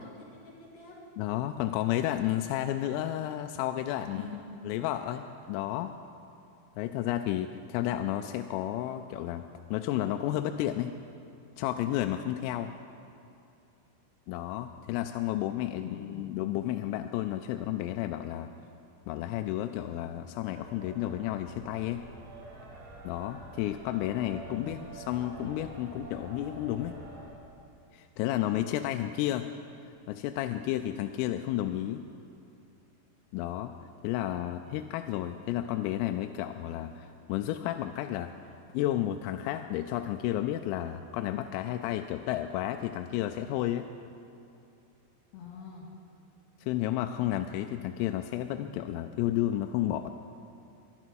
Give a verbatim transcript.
Đó, còn có mấy đoạn xa hơn nữa sau cái đoạn lấy vợ ấy. Đó. Đấy, thật ra thì theo đạo nó sẽ có kiểu là nói chung là nó cũng hơi bất tiện ấy cho cái người mà không theo. Đó, thế là xong rồi bố mẹ bố bố mẹ thằng bạn tôi nói chuyện với con bé này bảo là bảo là hai đứa kiểu là sau này nó không đến được với nhau thì chia tay ấy. Đó, thì con bé này cũng biết, xong cũng biết cũng kiểu nghĩ cũng đúng ấy. Thế là nó mới chia tay thằng kia. Nó chia tay thằng kia thì thằng kia lại không đồng ý. Đó, thế là hết cách rồi. Thế là con bé này mới kiểu là muốn dứt khoát bằng cách là yêu một thằng khác để cho thằng kia nó biết là con này bắt cá hai tay kiểu tệ quá thì thằng kia nó sẽ thôi ấy. Ờ. Chứ nếu mà không làm thế thì thằng kia nó sẽ vẫn kiểu là yêu đương nó không bỏ.